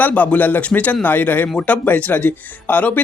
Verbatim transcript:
હડતાલ બાબુલાલ લક્ષ્મીચંદ નાઈ રહે મોટપ બહુચરાજી। આરોપી